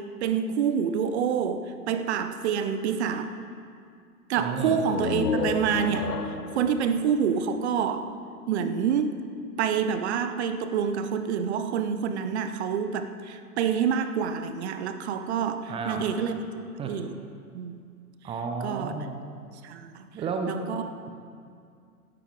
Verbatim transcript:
เป็นคู่หูดูโอไปปราบเซียนปีศาจกับคู่ของตัวเองไปมาเนี่ยคนที่เป็นคู่หูเขาก็เหมือนไปแบบว่าไปตกลงกับคนอื่นเพราะว่าคนคนนั้นน่ะเขาแบบไปให้มากกว่าอะไรเงี้ยแล้วเขาก็นางเอกก็เลยอีกก็ใช่แล้วแล้วก็